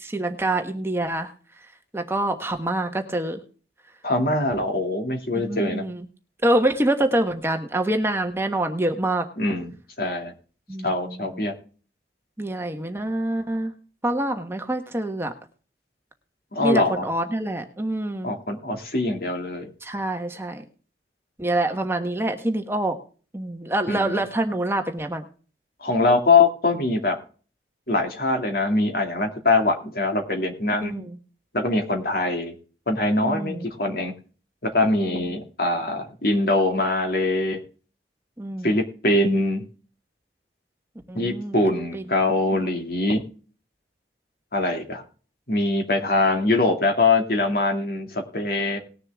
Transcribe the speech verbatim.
ศรีลังกาอินเดีย แล้วก็พม่าก็เจอ พม่าเหรอโอ้ไม่คิดอืว่าจะเจอนะมเออ ไม่คิดว่าจะเจอเหมือนกันเอาเวียดนามแน่นอนเยอะมากอืมใช่อืชาวชาวเวียมดมีอะไรอีกไหมนะฝรั่งไม่ค่อยเจออ่ะมีแต่อ๋อเหรอคนออสนี่แหละอืมออกคนออสซี่อย่างเดียวเลยใช่ใช่เนี่ยแหละประมาณนี้แหละที่นึกออกอืมแล้วอืแล้วแล้วทางม นู้นล่ะเป็นไงบ้างของเราก็ก็มีแบบหลายชาติเลยนะมีอ่ะอย่างแรกคือไต้หวันใช่ไหมเราไปเรียนที่นั่นอืมแล้วก็มีคนไทยคนไทยน้ออืมยไม่กี่คนเองแล้วก็มีอ่าอินโดมาเลย์อืมฟิลิปปินส์อืญี่มฟิปุ่นลิปปินส์เกาหลีอะไรอีกันมีไปทางยุโรปแล้วก็เยอรมันสเปน